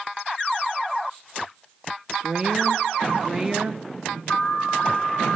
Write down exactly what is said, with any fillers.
Rare, rare.